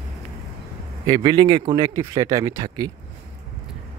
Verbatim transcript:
এই বিল্ডিংয়ের কোনো একটি ফ্ল্যাটে আমি থাকি।